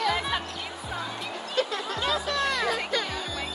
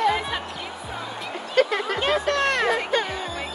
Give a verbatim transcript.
guys have to eat some. Yes, sir.